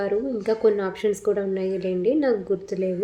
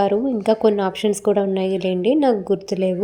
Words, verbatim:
ఇంకా కొన్ని ఆప్షన్స్ కూడా ఉన్నాయి లేండి, నాకు గుర్తులేవు.